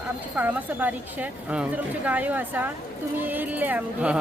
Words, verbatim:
आमचे फार्म आसा बारीकशे, जर आमच्यो गायो आसा, तुमी येयल्ले आमगे